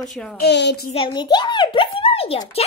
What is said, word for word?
E ci vediamo nel prossimo video. Ciao!